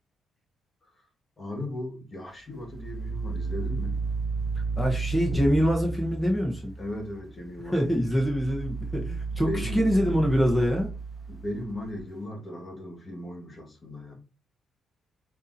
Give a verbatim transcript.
Abi bu Yahşi Batı diye bir film var. İzledin mi? Ha şu şey Cem Yılmaz'ın filmi demiyor musun? Evet evet, Cem Yılmaz'ın filmi. İzledim izledim. Çok küçükken Benim izledim onu biraz da ya. benim var ya, yıllardır aradığım film oymuş aslında ya.